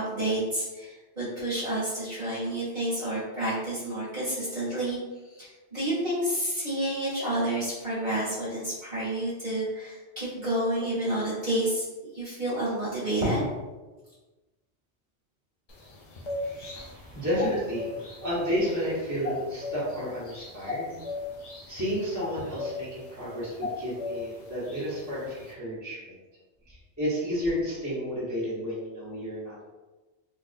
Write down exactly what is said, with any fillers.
updates would push us to try new things or practice more consistently. Do you think seeing each other's progress would inspire you to keep going even on the days you feel unmotivated? Definitely. On days when I feel stuck or uninspired, seeing someone else making progress would give me the little spark of encouragement. It's easier to stay motivated when you know you're not